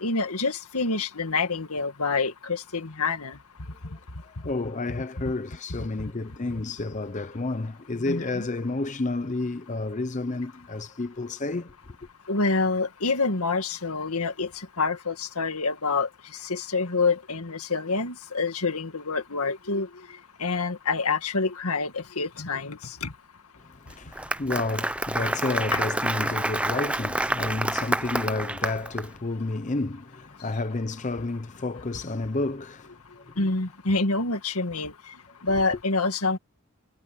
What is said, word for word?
You know, just finished The Nightingale by Christine Hanna. Oh, I have heard so many good things about that one. Is it as emotionally uh, resonant as people say? Well, even more so, you know, it's a powerful story about sisterhood and resilience uh, during the World War two, and I actually cried a few times. Wow, that's a testament to good writing. I need something like that to pull me in. I have been struggling to focus on a book. Mm, I know what you mean, but you know, some